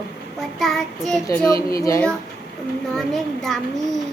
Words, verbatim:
ওটা হচ্ছে নিয়ে যায় অনেক দামি।